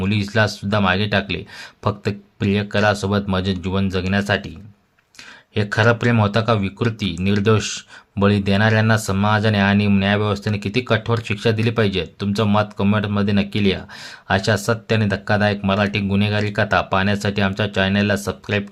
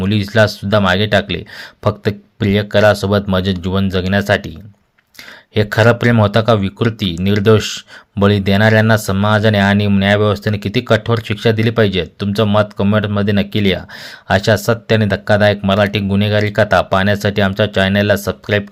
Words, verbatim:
मुलीला सुद्धा मागे टाकले फक्त प्रियकरासोबत मजेत जीवन जगण्यासाठी. हे खरं प्रेम होतं का विकृती? निर्दोष बळी देणाऱ्यांना समाजाने आणि न्यायव्यवस्थेने किती कठोर शिक्षा दिली पाहिजे? तुमचं मत कमेंटमध्ये नक्की लिहा. अशा सत्य आणि धक्कादायक मराठी गुन्हेगारी कथा पाहण्यासाठी आमच्या चॅनलला सबस्क्राईब